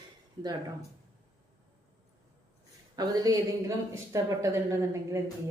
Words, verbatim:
ഇതാട്ടോ. അപ്പോൾ ഇതിൽ ഏതെങ്കിലും ഇഷ്ടപ്പെട്ടതുണ്ടെന്നുണ്ടെങ്കിൽ എന്ത് ചെയ്യുക,